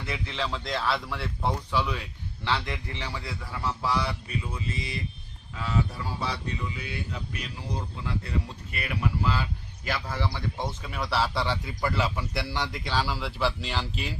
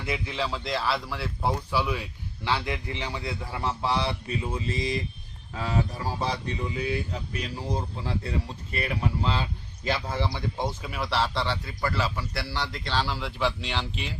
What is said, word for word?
नांदेड जिल्ह्यामध्ये आज मध्ये पाऊस चालू आहे। नांदेड जिल्ह्यामध्ये धर्माबाद, बिलोली, धर्माबाद, बिलोली, पेनूर, पुन्हा ते मुदखेड, मनमाड या भागामध्ये पाऊस कमी होता। आता रात्री पडला, पण त्यांना देखील आनंदाची बातमी आणखी